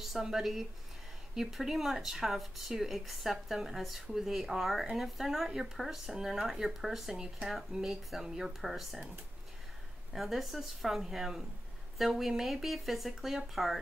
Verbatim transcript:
somebody, you pretty much have to accept them as who they are. And if they're not your person, they're not your person. You can't make them your person. Now this is from him. Though we may be physically apart,